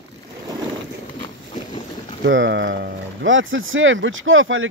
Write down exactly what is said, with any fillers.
Так, двадцать семь, Бычков Алексей.